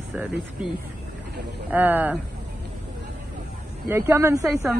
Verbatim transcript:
this piece. Uh, yeah, come and say something.